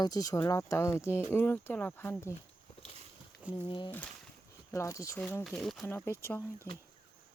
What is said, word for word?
chỉ chuột lọt tờ chỉ ướt cho là phan thì nên lọt chỉ chuột trong chỉ ướt nó bé cho thì